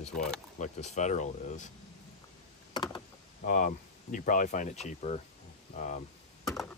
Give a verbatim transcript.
is what like this Federal is. Um, you can probably find it cheaper. Um,